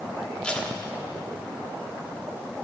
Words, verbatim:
(no speech)